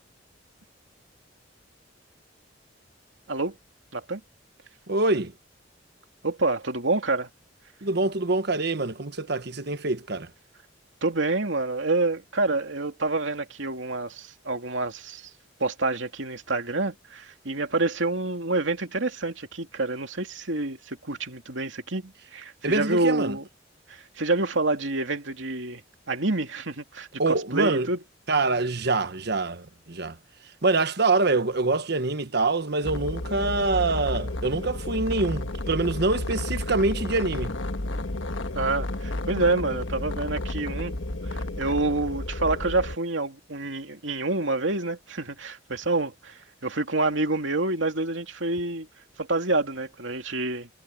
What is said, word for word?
Alô, Natan? Oi, Opa, tudo bom, cara? tudo bom, tudo bom, cara? E aí, mano, como que você tá? O que que você tem feito, cara? Tô bem, mano. É, cara, eu tava vendo aqui algumas, algumas postagens aqui no Instagram e me apareceu um, um evento interessante aqui, cara. Eu não sei se você, você curte muito bem isso aqui. Você já Evento do quê, mano? viu, você já viu falar de evento de anime? De Ô, cosplay e mano, tudo? cara, já, já, já. Mano, eu acho da hora, velho. Eu, eu gosto de anime e tal, mas eu nunca. Eu nunca fui em nenhum. Pelo menos não especificamente de anime. Ah, pois é, mano. Eu tava vendo aqui um. Eu te falar que eu já fui em, al- em, em um uma vez, né? Foi só um. Eu fui com um amigo meu e nós dois a gente foi fantasiado, né? Quando a gente